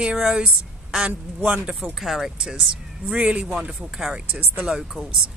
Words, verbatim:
Heroes and wonderful characters, really wonderful characters, the locals.